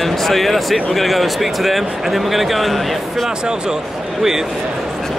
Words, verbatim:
Um, so yeah, that's it. We're going to go and speak to them, and then we're going to go and fill ourselves up with